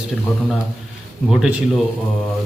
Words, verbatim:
ঘটনা ঘটেছিল